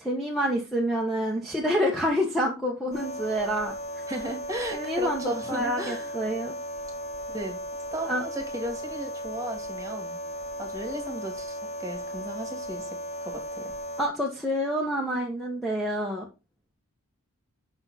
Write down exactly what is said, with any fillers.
재미만 있으면은 시대를 가리지 않고 보는 주애라 재미만 줬어야겠어요. 네, 스타워즈 기존 시리즈 좋아하시면 아주 일, 이, 삼도 즐겁게 감상하실 수 있을 것 같아요. 아, 저 질문 하나 있는데요.